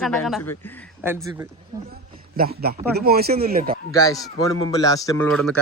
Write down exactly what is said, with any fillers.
ഇത് മോശമൊന്നുമില്ല കേട്ടോ ഗൈസ്. പോണു മുമ്പ് ലാസ്റ്റ് നമ്മൾ ഇവിടെ